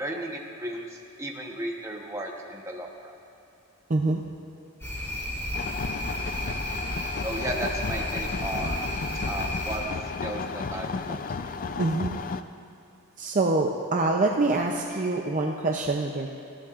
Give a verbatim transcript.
Learning it brings even greater rewards in the long run. Mm-hmm. So yeah, that's my take on um, what skills that matter. So uh, let me ask you one question again.